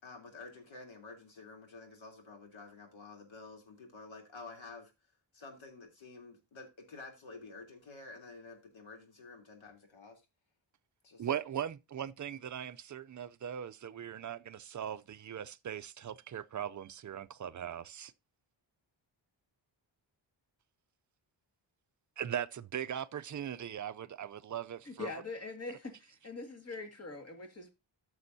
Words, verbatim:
um, with urgent care in the emergency room, which I think is also probably driving up a lot of the bills when people are like, oh, I have something that seems that it could absolutely be urgent care, and then end up in the emergency room ten times the cost. Just... One, one, one thing that I am certain of, though, is that we are not going to solve the U S-based healthcare problems here on Clubhouse. And that's a big opportunity. I would I would love it. For... Yeah, the, and, the, and this is very true, and which is